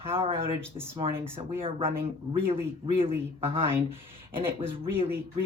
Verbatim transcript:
power outage this morning, so we are running really, really behind, and it was really, really